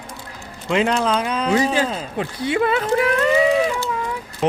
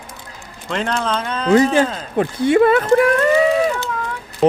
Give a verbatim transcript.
เฮ้ยน่ารักอ่ะเฮ้ยเนี่ยกดขี้มากคุณนะน่ารักโอ้